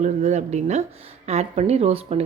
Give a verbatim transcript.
இருந்தது அப்படின்னா ஆட் பண்ணி ரோஸ்ட் பண்ணி